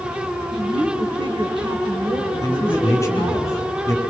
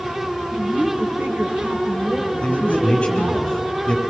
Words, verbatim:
Can you picture your top meal? Mm, literally. The